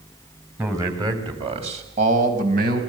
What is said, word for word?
nor they begged of us. All the male